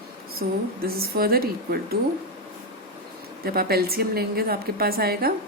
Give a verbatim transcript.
so this is further equal to, जब आप LCM लेंगे तो आपके पास आएगा